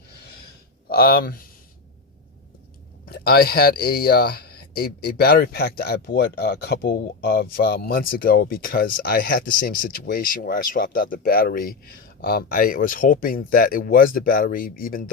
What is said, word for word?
Um, I had a, uh, a, a battery pack that I bought a couple of uh, months ago because I had the same situation where I swapped out the battery. Um, I was hoping that it was the battery, even